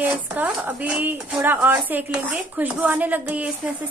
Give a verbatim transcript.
इसका अभी थोड़ा और सेक लेंगे। खुशबू आने लग गई है इसमें से